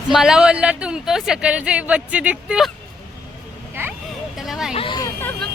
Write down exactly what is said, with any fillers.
मला बोलला तुम तो शक्ल से बच्चे दिखते हो. काय त्याला माहिती